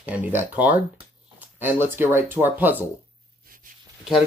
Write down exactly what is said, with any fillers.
Hand me that card. And let's get right to our puzzle.